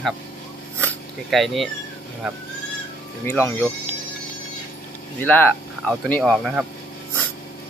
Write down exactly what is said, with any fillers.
ครับไกลๆนี้นะครับจะมีร่องอยู่เวลาเอาตัวนี้ออกนะครับ